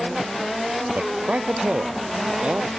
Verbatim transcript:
So, rifle tower. Well,